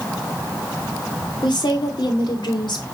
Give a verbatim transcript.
We say that the emitted dreams